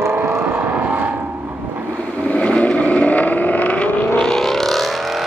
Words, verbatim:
(no speech)